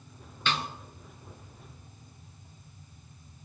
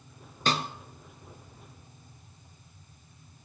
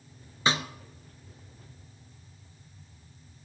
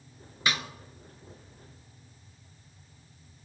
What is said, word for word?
(no speech)